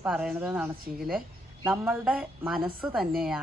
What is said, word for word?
പറയണതെന്ന് വെച്ചെങ്കിൽ നമ്മളുടെ മനസ്സ് തന്നെയാണ്